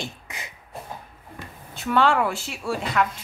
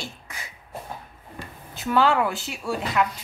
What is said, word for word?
Tomorrow she would have to